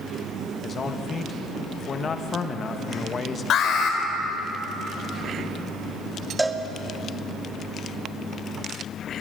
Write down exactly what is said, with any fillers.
His own feet were not firm enough in the ways he